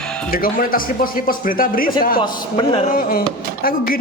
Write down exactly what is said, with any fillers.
Di komunitas repost-repost berita-berita. Repost, bener. Uh, uh. Aku gini